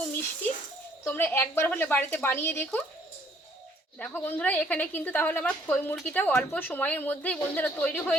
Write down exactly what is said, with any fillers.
মিষ্টি। তোমরা একবার হলে বাড়িতে বানিয়ে দেখো। দেখো বন্ধুরা, এখানে কিন্তু তাহলে আমার খই মুরগিটাও অল্প সময়ের মধ্যেই বন্ধুরা তৈরি হয়ে